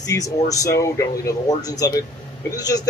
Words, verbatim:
or so. Don't really know the origins of it, but this is just